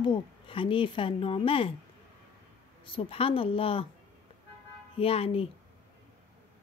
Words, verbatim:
أبو حنيفة النعمان. سبحان الله، يعني